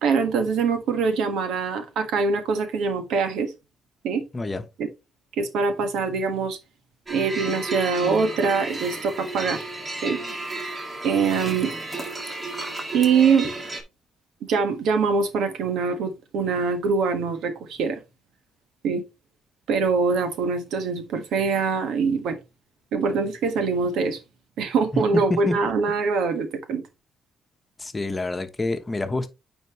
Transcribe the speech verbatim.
Pero entonces se me ocurrió llamar a, acá hay una cosa que se llama peajes, ¿sí? No, ya. Que que es para pasar, digamos, eh, de una ciudad a otra, entonces toca pagar, ¿sí? Em, y llam- llamamos para que una, ru- una grúa nos recogiera, ¿sí? Pero, o sea, fue una situación súper fea y bueno, lo importante es que salimos de eso, pero no fue nada, nada agradable, te cuento. Sí, la verdad que, mira, justo.